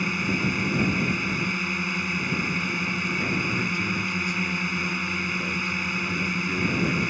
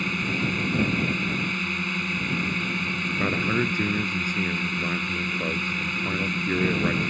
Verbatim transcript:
About a hundred juniors and seniors embarked on the club's final period running